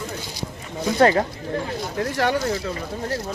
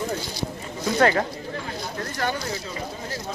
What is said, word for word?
तुमचं आहे का?